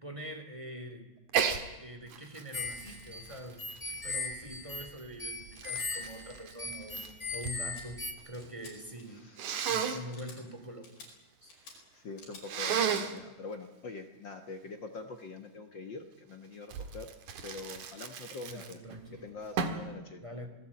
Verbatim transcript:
poner eh, eh, de qué género naciste, o sea, pero sí, todo eso de identificarse como otra persona o, o un gato, creo que sí, me he vuelto un poco loco. Sí, está un poco... Pero bueno, oye, nada, te quería cortar porque ya me tengo que ir, que me han venido a recoger, pero hablamos en otro momento, que tengas una buena noche. Dale.